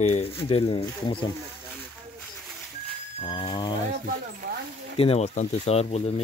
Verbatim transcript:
Eh, del, ¿cómo se llama? Ah, sí. Tiene bastantes árboles.